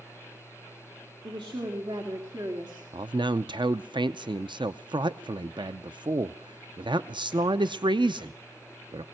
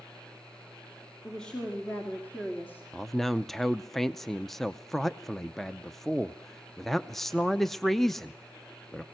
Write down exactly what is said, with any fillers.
It was surely rather curious. I've known Toad fancy himself frightfully bad before, without the slightest reason. But